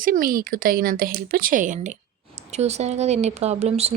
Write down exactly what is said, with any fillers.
మీకు తగినంత హెల్ప్ చేయండి. చూసారు కదా ఎన్ని ప్రాబ్లమ్స్